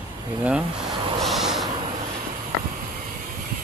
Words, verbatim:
you know.